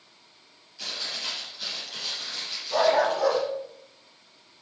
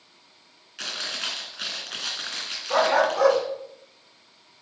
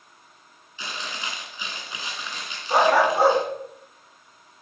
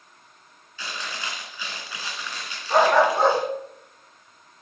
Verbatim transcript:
(no speech)